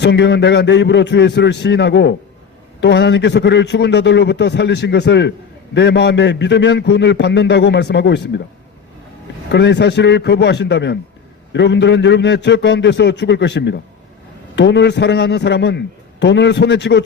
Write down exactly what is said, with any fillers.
성경은 내가 내 입으로 주 예수를 시인하고 또 하나님께서 그를 죽은 자들로부터 살리신 것을 내 마음에 믿으면 구원을 받는다고 말씀하고 있습니다. 그러나 이 사실을 거부하신다면 여러분들은 여러분의 죄 가운데서 죽을 것입니다. 돈을 사랑하는 사람은 돈을 손에 쥐고